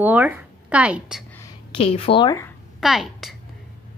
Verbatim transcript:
for kite. K for kite.